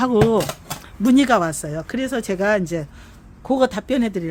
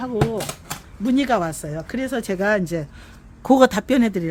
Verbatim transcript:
하고 문의가 왔어요. 그래서 제가 이제 그거 답변해 드리려고